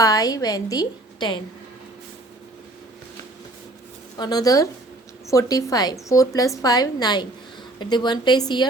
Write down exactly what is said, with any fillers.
five and the ten. Another forty-five. four plus five, nine. At the one place here